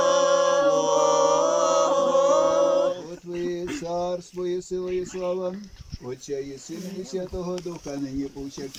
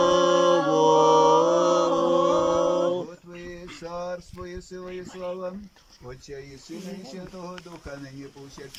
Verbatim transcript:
Твоє царство, і сила, і слава Отця і Сина, і Святого Духа, нині повсякчас.